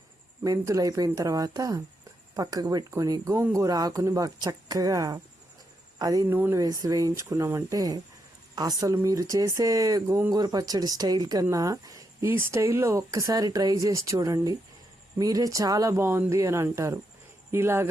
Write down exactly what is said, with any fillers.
మెంతులు అయిపోయిన తర్వాత పక్కకు పెట్టుకొని గోంగూర ఆకుని బాగా చక్కగా అది నూనె వేసి వేయించుకున్నామంటే అసలు మీరు చేసే గోంగూర పచ్చడి స్టైల్ కన్నా ఈ స్టైల్లో ఒక్కసారి ట్రై చేసి చూడండి, మీరే చాలా బాగుంది అని అంటారు. ఇలాగ